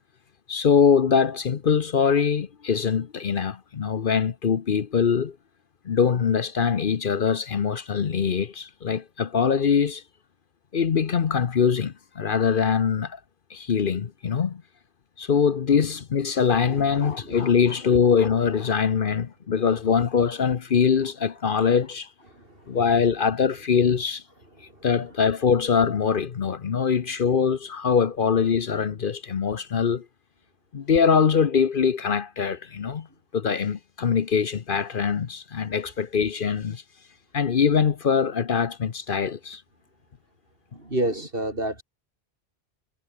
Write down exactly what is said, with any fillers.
So that simple sorry isn't enough. You know, when two people don't understand each other's emotional needs, like apologies, it become confusing rather than healing. You know, so this misalignment it leads to you know resignment because one person feels acknowledged while other feels that the efforts are more ignored. You know, it shows how apologies aren't just emotional, they are also deeply connected, you know, to the em- communication patterns and expectations and even for attachment styles. Yes, uh, that's